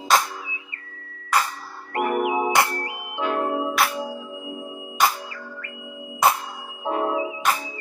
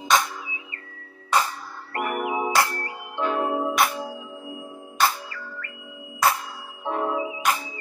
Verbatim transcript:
(no speech)